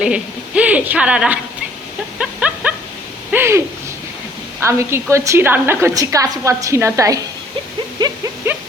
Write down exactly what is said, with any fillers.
সারা রাত আমি কি করছি, রান্না করছি, কাজ পাচ্ছি না তাই।